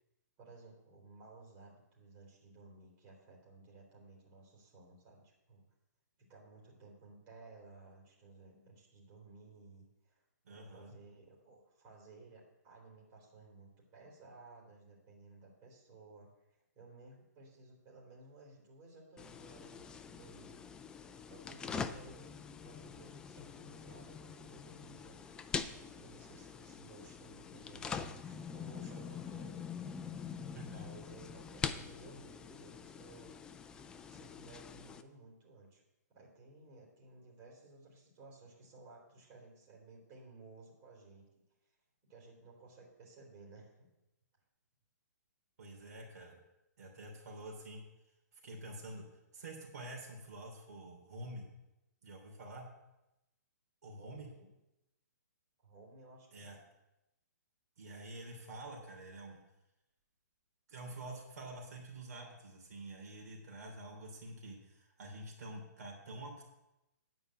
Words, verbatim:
Por exemplo, maus hábitos antes de dormir que afetam diretamente o nosso sono, sabe? Tipo, ficar muito tempo em tela antes de, antes de dormir, ou Aham. fazer, ou fazer alimentações muito pesadas, dependendo da pessoa. Eu mesmo preciso pelo menos umas duas a três vezes ao dia sem dormir, para poder dormir, sabe? Tipo, esse, esse meu estilo de vida mais confortável. Mas aí depende do meu dia, porque se eu tivesse dormido muito antes. Aí tem, tem diversas outras situações que são hábitos que a gente é meio teimoso com a gente e que a gente não consegue perceber, né? Pois é, cara. E até tu falou assim, fiquei pensando, não sei se tu conhece um filósofo Rumi, já ouviu falar? O Rumi? Home eu acho que não. É. E aí ele fala, cara, ele é um, é um filósofo que fala bastante dos hábitos, assim, e aí ele traz algo assim que a gente tão, tá tão